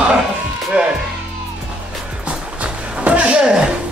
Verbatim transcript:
네.